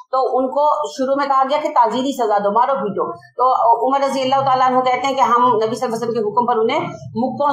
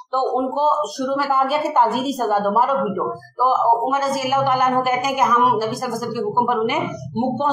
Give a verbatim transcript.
तो उनको शुरू में कहा गया कि ताजीरी सजा दो, मारो पीटो। तो उमर रजी अल्लाह ताला अन्हु कहते हैं कि हम नबी सल्लल्लाहु अलैहि वसल्लम के हुक्म पर उन्हें मुक्कों